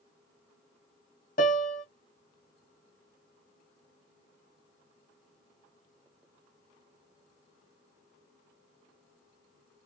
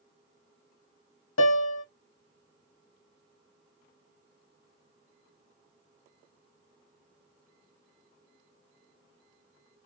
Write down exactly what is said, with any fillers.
(no speech)